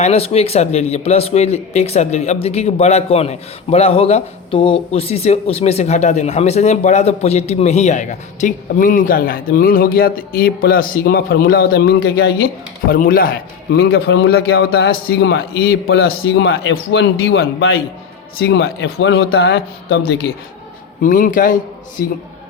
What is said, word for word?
Minus को एक साथ ले लीजिए, प्लस को एक साथ ले लीजिए। अब देखिए कि बड़ा कौन है, बड़ा होगा तो उसी से उसमें से घटा देना, हमेशा जब बड़ा तो पॉजिटिव में ही आएगा। ठीक, अब मीन निकालना है तो मीन हो गया तो ए प्लस सिग्मा फार्मूला होता है। मीन का क्या है, ये फार्मूला है। मीन का फार्मूला क्या होता है, sigma A plus sigma F one D one by sigma F one होता है। तो अब देखिए मीन का है सिग्मा